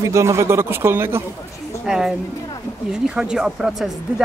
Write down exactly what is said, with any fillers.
Do nowego roku szkolnego? Jeżeli chodzi o proces dydaktyczny,